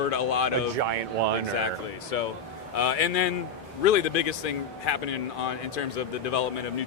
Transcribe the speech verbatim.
a lot of a giant one. Exactly. Or... So, uh, and then really the biggest thing happening on in terms of the development of new